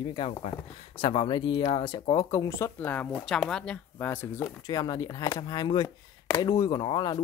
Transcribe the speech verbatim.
mươi k một quả. Sản phẩm này thì sẽ có công suất là một trăm oát nhé, và sử dụng cho em là điện hai trăm hai mươi. Cái đuôi của nó là đuôi